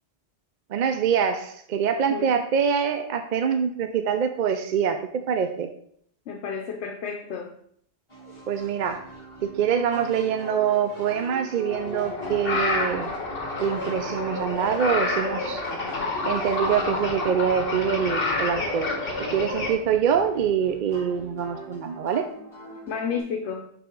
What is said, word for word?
Buenos días. Quería Hola. plantearte hacer un recital de poesía. ¿Qué te parece? Me parece perfecto. Pues mira, si quieres vamos leyendo poemas y viendo qué, qué impresión nos han dado o si hemos entendido qué es lo que quería decir el, el autor. Si quieres empiezo yo y, y nos vamos turnando, ¿vale? Magnífico.